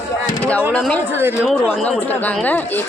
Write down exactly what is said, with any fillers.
இது அவ்வளோமே நூறுரூவான்னு தான் கொடுத்துருக்காங்க.